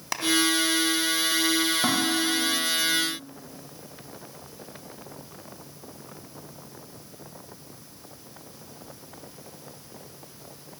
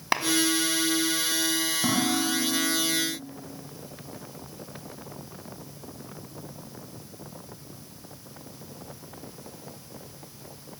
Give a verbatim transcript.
(no speech)